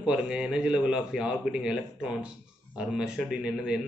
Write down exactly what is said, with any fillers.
பாருங்க, energy level of orbiting electrons R measured இன் என்னது என்ன